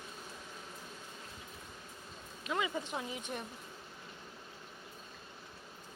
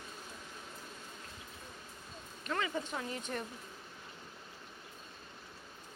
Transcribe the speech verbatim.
I'm gonna put this on YouTube.